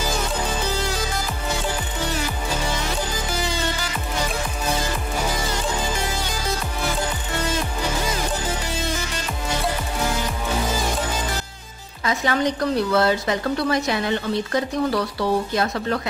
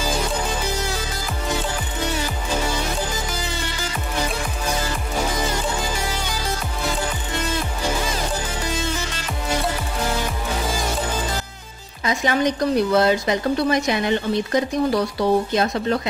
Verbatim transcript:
अस्सलाम वालेकुम viewers, welcome to my channel. उम्मीद करती हूँ दोस्तों कि आप सब लोग